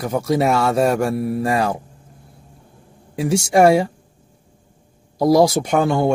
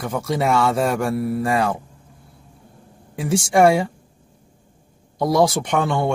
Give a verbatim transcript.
فقنا عذاب النار. In this ayah, Allah subhanahu wa